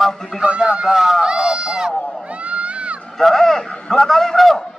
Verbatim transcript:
Videonya agak oh. Jadi dua kali bro.